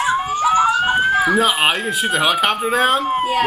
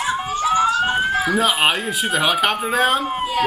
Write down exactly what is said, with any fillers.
No, are you gonna shoot the helicopter down? Yeah.